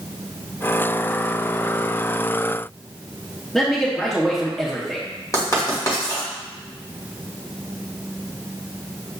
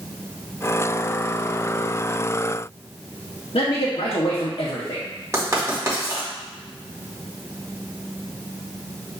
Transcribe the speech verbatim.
Let me get right away from everything.